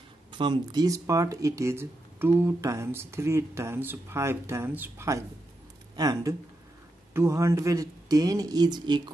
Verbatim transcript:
From this part it is two times three times five times five, and two hundred ten is equal